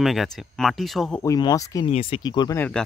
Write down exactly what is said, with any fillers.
কমে গেছে, মাটি সহ ওই মসকে নিয়ে এসে কী করবেন, এর গাছ